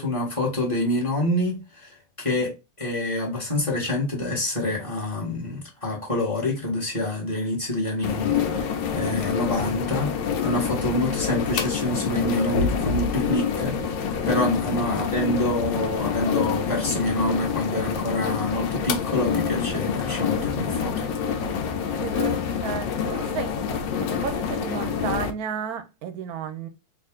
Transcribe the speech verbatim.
una foto dei miei nonni che è abbastanza recente da essere a, a colori, credo sia dell'inizio degli anni eh, novanta. È una foto molto semplice, ce ne sono i miei nonni che fanno un picnic, però no, avendo, avendo perso mia nonna quando era ancora molto piccolo, mi piace, mi piace molto quelle foto. Sai, di montagna e di nonni.